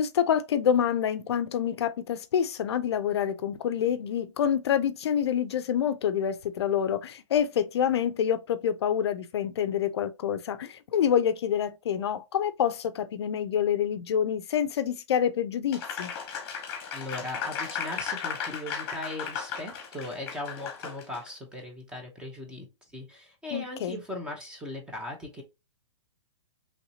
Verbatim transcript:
Giusto qualche domanda, in quanto mi capita spesso, no, di lavorare con colleghi con tradizioni religiose molto diverse tra loro e effettivamente io ho proprio paura di fraintendere qualcosa. Quindi voglio chiedere a te, no, come posso capire meglio le religioni senza rischiare pregiudizi? Allora, avvicinarsi con curiosità e rispetto è già un ottimo passo per evitare pregiudizi e Ok. anche informarsi sulle pratiche